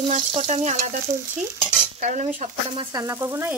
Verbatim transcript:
মাছ কটা আমি আলাদা তুলছি, কারণ আমি সবকটা মাছ রান্না করব না।